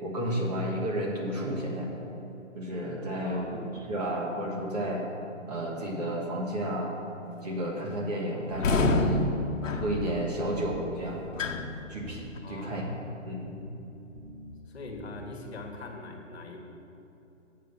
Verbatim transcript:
我更喜欢一个人独处，现在就是在舞区啊，或者说在呃自己的房间啊，这个看看电影，带上手机，喝一点小酒，这样去品去看一看。嗯，所以呃，你喜欢看哪哪一